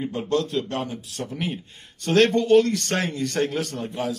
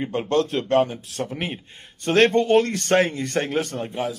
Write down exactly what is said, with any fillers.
but both to abound and to suffer need. So therefore, all he's saying, he's saying, listen, like guys,